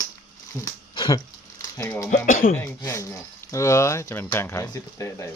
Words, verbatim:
แพงออกมาแพงแพงเนาะเอ้ยจะเป็นแพงครับสิบเตะได้